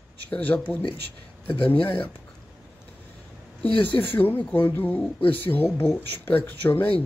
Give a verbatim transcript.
acho que era japonês, é da minha época. E esse filme, quando esse robô Spectrum Man